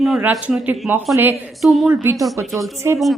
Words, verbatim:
রাজনৈতিক মহলে তুমুল বিতর্ক চলছে এবং